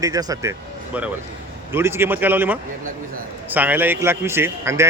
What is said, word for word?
त्याच्यासाठी बरोबर. जोडीची किंमत काय लावली मग? सांगायला एक लाख वीस आहे आणि